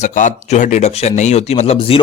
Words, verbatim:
ज़कात जो है डिडक्शन नहीं होती, मतलब जीरो